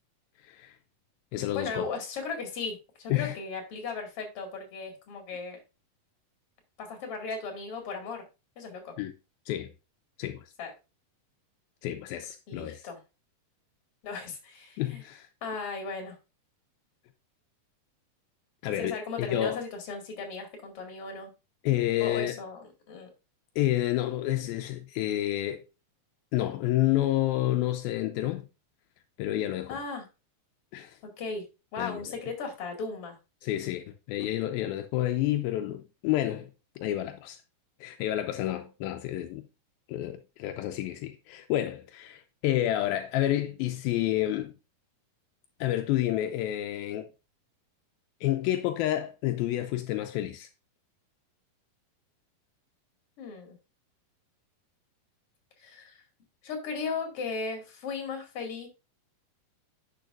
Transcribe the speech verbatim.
Es a los dos Bueno, juegos. pues, yo creo que sí, yo creo que aplica perfecto porque es como que pasaste por arriba de tu amigo por amor. Eso es loco. Mm, sí, sí, O pues. sea, Sí, pues es, lo es. listo. ¿No es? Ay, bueno. A Quisiera saber ver, cómo terminó esa yo... situación, si te amigaste con tu amigo o no. O eh, eso. mm, eh, no, es, es, eh, no, no, no se enteró, pero ella lo dejó. Ah, ok. Wow, Ella un lo dejó. secreto hasta la tumba. Sí, sí, ella, lo ella lo dejó allí, pero lo- bueno, ahí va la cosa. Ahí va la cosa, no, no, sí, sí, eh, la cosa sigue, sí. Bueno, eh, ahora, a ver, y si, a ver, tú dime, eh, ¿en qué época de tu vida fuiste más feliz? Hmm. Yo creo que fui más feliz